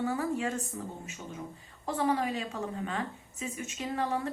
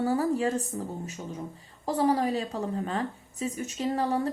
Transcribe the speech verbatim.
alanının yarısını bulmuş olurum. O zaman öyle yapalım hemen. Siz üçgenin alanını